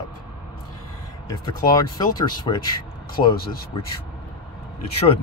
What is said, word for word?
If the clogged filter switch closes, which it shouldn't,